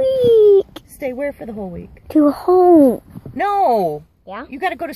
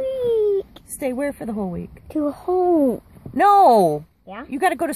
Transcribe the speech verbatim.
Week. Stay where for the whole week? To home. No. Yeah? You gotta go to